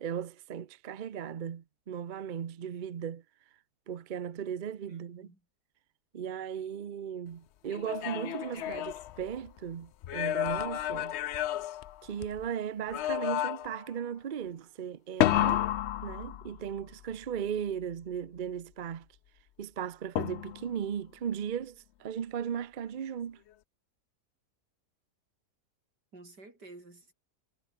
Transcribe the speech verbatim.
ela se sente carregada novamente de vida, porque a natureza é vida, né? E aí, eu You put gosto down muito new de uma cidade materials. perto, é, Where da are my nossa, materials? que ela é basicamente um Robot. parque da natureza. Você entra, né, e tem muitas cachoeiras de- dentro desse parque, espaço para fazer piquenique. Um dia a gente pode marcar de ir junto. Com certeza.